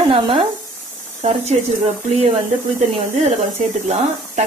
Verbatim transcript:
நாம கரைச்சி வச்சிருக்கிற புளியை வந்து புளி தண்ணி வந்து இதுல கொஞ்சம் சேர்த்துக்கலாம்.